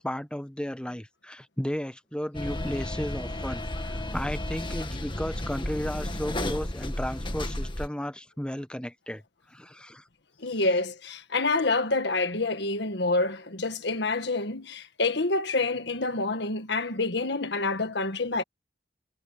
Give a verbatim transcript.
part of their life. They explore new places often. I think it's because countries are so close and transport systems are well connected. Yes, and I love that idea even more. Just imagine taking a train in the morning and begin in another country by